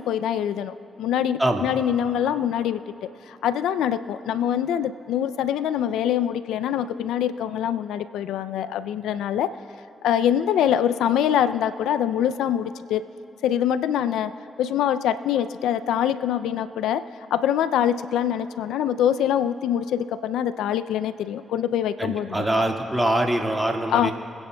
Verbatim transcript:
போய் தான் எழுதணும். முன்னாடி ஆமா. பின்னாடி நின்னவங்கலாம் முன்னாடி விட்டுட்டு. அதுதான் நடக்கும். நம்ம வந்து அந்த நூறு சதவீதம் நம்ம வேலைய முடிக்கலைன்னா, நமக்கு பின்னாடி இருக்கவங்கலாம் முன்னாடி போயிடுவாங்க அப்படின்றனால, அ எந்த வேலை ஒரு சமையலா இருந்தா கூட அத முழுசா முடிச்சுட்டு, சரி இது மட்டும் தானே, சும்மா ஒரு சட்னி வச்சுட்டு அத தாளிக்கணும் அப்படின்னா கூட, அப்புறமா தாளிச்சுக்கலாம்னு நெனச்சோம்னா, நம்ம தோசையெல்லாம் ஊத்தி முடிச்சதுக்கு அப்புறம் தான் அத தாளிக்கலன்னே தெரியும். கொண்டு போய் கண்டிப்பா. வைக்கும்போது அது தான். அதுக்குள்ள ஆறிரும். ஆறுன ஆ. மாரி